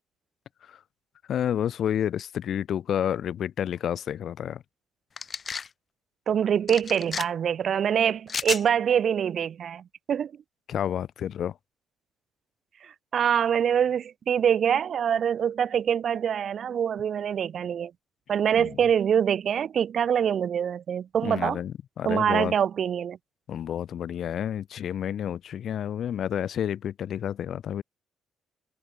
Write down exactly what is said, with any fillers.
है बस वही स्त्री टू का रिपीट टेलीकास्ट देख रहा था यार। तुम रिपीट टेलीकास्ट देख रहे हो? मैंने एक बार भी अभी नहीं देखा है। क्या बात कर रहे हो? हाँ, मैंने बस स्त्री देखा है, और उसका सेकेंड पार्ट जो आया है ना, वो अभी मैंने देखा नहीं है। पर मैंने इसके रिव्यू देखे हैं, ठीक ठाक लगे मुझे। वैसे तुम हम्म, बताओ, अरे अरे तुम्हारा बहुत क्या ओपिनियन है? बहुत बढ़िया है। छह महीने हो चुके हैं आए हुए, मैं तो ऐसे ही रिपीट टेलीकास्ट देख रहा था अभी।